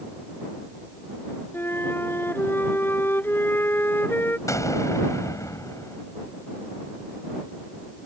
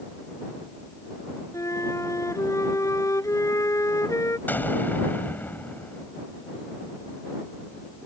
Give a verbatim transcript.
(no speech)